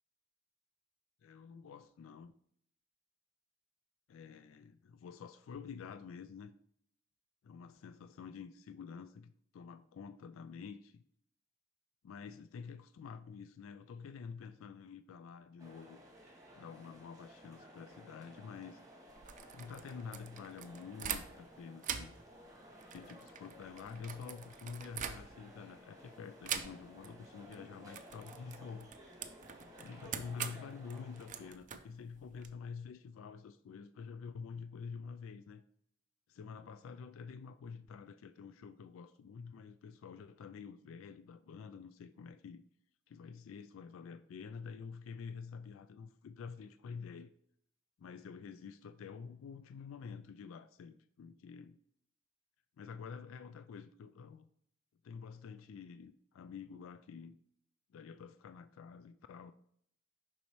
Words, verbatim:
É, eu não gosto, não. É, eu vou só se for obrigado mesmo, né? É uma sensação de insegurança que toma conta da mente, mas você tem que acostumar com isso, né? Eu tô querendo, pensando em ir para lá de novo, dar uma nova chance para a cidade, mas não tá tendo nada que valha muito a pena, assim. Porque, tipo, se for pra lá, eu só costumo viajar, assim, da, aqui perto da onde eu moro, eu costumo viajar mais por causa de shows. Não tá tendo nada que vale muito a pena, porque sempre compensa mais festival, essas coisas, pra já ver um monte de coisa de uma vez, né? Semana passada eu até dei uma cogitada que ia ter um show que eu gosto muito, mas o pessoal já tá meio velho da banda, não sei como é que, que vai ser, se vai valer a pena. Daí eu fiquei meio ressabiado e não fui pra frente com a ideia. Mas eu resisto até o último momento de ir lá, sempre, porque. Mas agora é outra coisa, porque eu, eu tenho bastante amigo lá que daria para ficar na casa e tal.